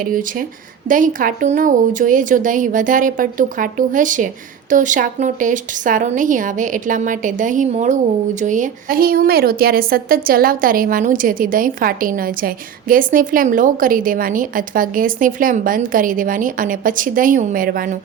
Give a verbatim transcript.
કર્યું છે। દહીં ખાટું ન હોવું જોઈએ। જો દહીં વધારે પડતું ખાટું હશે તો શાકનો ટેસ્ટ સારો નહીં આવે, એટલા માટે દહીં મોળું હોવું જોઈએ। દહીં ઉમેરો ત્યારે સતત ચલાવતા રહેવાનું, જેથી દહીં ફાટી ન જાય। ગેસની ફ્લેમ લો કરી દેવાની અથવા ગેસની ફ્લેમ બંધ કરી દેવાની અને પછી દહીં ઉમેરવાનું।